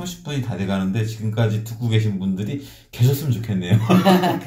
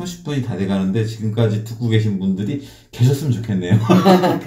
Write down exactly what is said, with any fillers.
삼십 분이 다 돼가는데 지금까지 듣고 계신 분들이 계셨으면 좋겠네요.